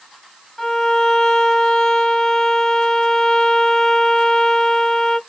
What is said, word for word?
(no speech)